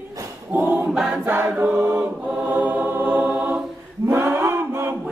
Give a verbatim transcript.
umbanza lo